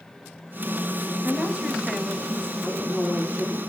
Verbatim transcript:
And that's your family.